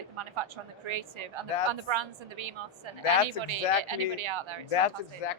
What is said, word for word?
the manufacturer and the creative and the, and the brands and the B M O S and that's anybody exactly, anybody out there. It's that's fantastic. Exactly